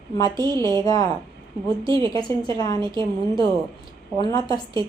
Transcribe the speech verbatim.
మతి లేదా బుద్ధి వికసించడానికి ముందు ఉన్నత స్థితి